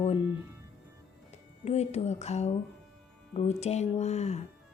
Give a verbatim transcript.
ตนด้วยตัวเขารู้แจ้งว่า